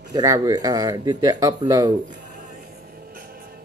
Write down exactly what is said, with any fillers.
that I uh, did that upload.